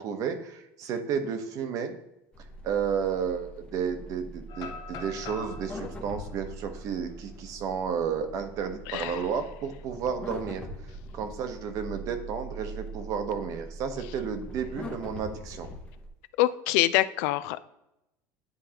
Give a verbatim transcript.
trouvé, c'était de fumer euh, des, des, des, des- des choses, des substances, bien sûr, qui, qui- qui sont euh, interdites par la loi pour pouvoir dormir. Comme ça, je vais me détendre et je vais pouvoir dormir. Ça, c'était le début de mon addiction. Ok, d'accord.